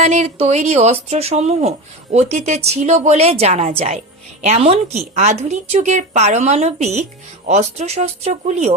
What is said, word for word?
শয়তানের তৈরি অস্ত্রসমূহ অতীতে ছিল বলে জানা যায়। এমনকি আধুনিক যুগের পারমাণবিক অস্ত্রশস্ত্রগুলিও